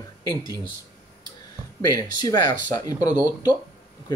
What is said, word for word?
in Teams. Bene, si versa il prodotto,